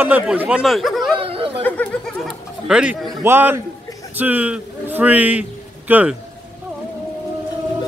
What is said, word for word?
One note, boys, one note. Ready? One, two, three, go.